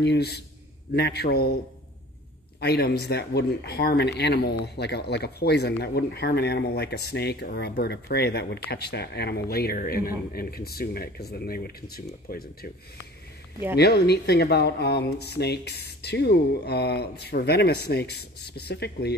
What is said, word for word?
use natural items that wouldn't harm an animal, like a like a poison that wouldn't harm an animal like a snake or a bird of prey that would catch that animal later and mm-hmm. and, and consume it, because then they would consume the poison too. Yeah. And the other neat thing about um, snakes too, uh, for venomous snakes specifically,